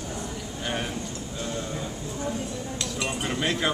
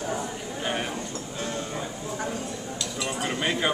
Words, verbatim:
And uh, so I'm going to make up